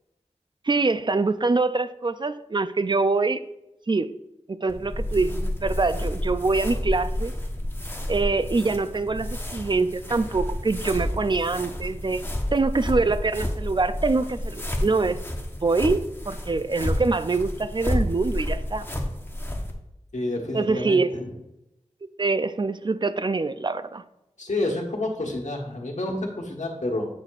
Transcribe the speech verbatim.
Sí, están buscando otras cosas más que yo voy, sí. Entonces lo que tú dices es verdad, yo, yo voy a mi clase eh, y ya no tengo las exigencias tampoco que yo me ponía antes de tengo que subir la pierna a este lugar, tengo que hacerlo. No es, voy porque es lo que más me gusta hacer en el mundo y ya está. Sí, Entonces sí, es, definitivamente. es un disfrute a otro nivel, la verdad. Sí, eso es como cocinar. A mí me gusta cocinar, pero